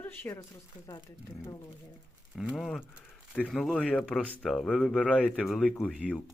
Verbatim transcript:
Можеш ще раз розказати технологію? Ну, технологія проста. Ви вибираєте велику гілку.